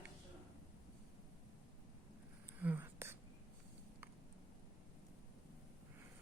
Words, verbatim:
От.